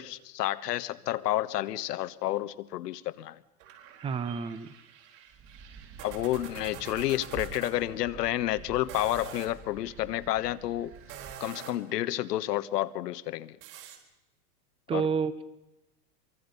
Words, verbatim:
साठ है, सत्तर पावर, चालीस हॉर्स पावर उसको प्रोड्यूस करना है। हाँ अब वो नेचुरली एस्पिरेटेड अगर इंजन रहे, नेचुरल पावर अपनी अगर प्रोड्यूस करने पे आ जाए तो कम से कम डेढ़ से दो सौ हॉर्स पावर प्रोड्यूस करेंगे। तो